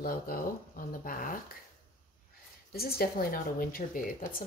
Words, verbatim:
logo on the back. This is definitely not a winter boot. That's